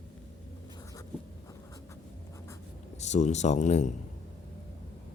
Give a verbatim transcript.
ศูนย์ สอง หนึ่ง